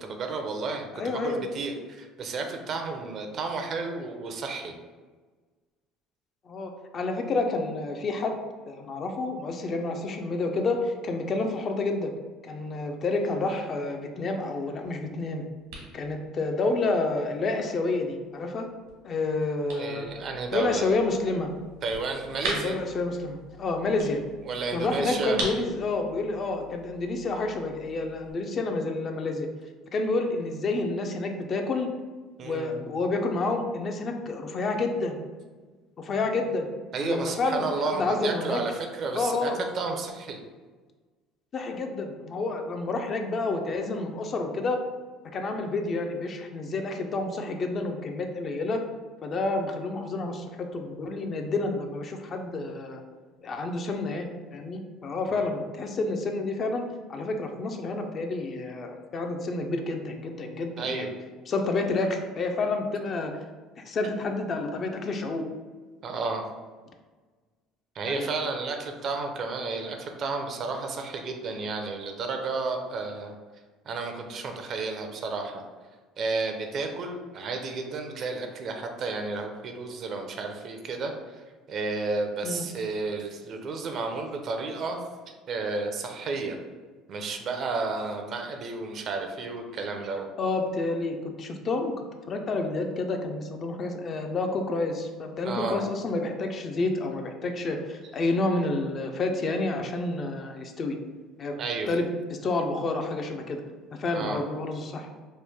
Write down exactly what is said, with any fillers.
كنت باجرّب والله، كنت أيوه، باكل أيوه. كتير، بس عرفت بتاعهم طعمه حلو وصحّي. آه، على فكرة كان في حد نعرفه مؤثر يعني على السوشيال ميديا وكده، كان بيتكلم في الحوار ده جدا. كان بيتهيألي كان راح فيتنام، او لا مش فيتنام، كانت دولة اللي هي آسيوية دي، عارفها؟ آه، آآ أنهي دولة آسيوية دولة؟ مسلمة. تايوان، دولة ماليزيا آسيوية مسلمة، اه ماليزيا. والّا كان راح هناك، كان بيقول إندونيسيا؟ إز- اه بيقول اه كانت اندونيسيا او حاجة شبه كده، هي لا اندونيسيا لا مازال- لا ماليزيا. فكان بيقول ان ازاي الناس هناك بتاكل، و- إمم. وهو بياكل معاهم، الناس هناك رفيعة جدا، رفيعة جدا. أيوه، بس لما سبحان فعلا الله حد هُم عزمه بياكلوا على هناك، فكرة، بس اه اه الأكل بتاعهم صحّي. صحي جدا. ما هو لما راح هناك بقى واتعزم من اسر وكده، فكان عامل فيديو يعني بيشرح ان ازاي الاكل بتاعهم صحي جدا وبكميات قليله، فده مخليهم محافظين على صحتهم. بيقول لي نادرا لما بشوف حد آه، عنده سمنه، يعني فاهمني؟ فاه إمم. فعلا بتحس ان السمنه دي فعلا، على فكره في مصر هنا بتهيألي آه، في عدد سمنه كبير جدا جدا جدا يعني، أيوه. بسبب طبيعه الاكل. فهي فعلا بتبقى تحسها بتتحدد على طبيعه اكل الشعوب. آه. هي فعلا الأكل بتاعهم كمان الأكل بتاعهم بصراحة صحي جدا يعني لدرجة آه أنا ما كنتش متخيلها بصراحة. آه بتاكل عادي جدا، بتلاقي الأكل حتى يعني لو في رز لو مش عارف ايه كده. آه امم بس آه الرز معمول بطريقة آه صحية، مش بقى مقلي ومش عارف ايه والكلام ده. اه بتهيألي كنت شفتهم، كنت اتفرجت على فيديوهات كده كانوا بيستخدموا حاجه س- آه، اللي هو كوك رايس. فبالتالي كوك رايس اه. اصلا ما بيحتاجش زيت او ما بيحتاجش اي نوع من الفات يعني عشان آه، يستوي. آه، ايوه. بالتالي بيستوي على البخار او حاجه شبه كده. ففعلا اه اه بيبقى رز صحي.